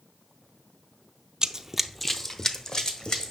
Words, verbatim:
(no speech)